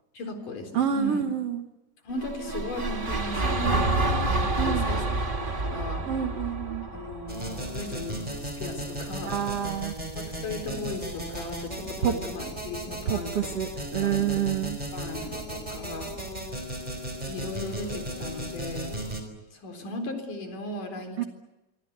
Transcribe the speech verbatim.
中学校ですね。ああ、うんうん。その時すごい本当にさんさい生だから、うんうん、あのそれぞれの好きなやつとか、バックストリートボーイズとか、あとちょっとポップマンっていうのポップス、うーん、バーンとかいろいろ出てきたので、そうその時の来日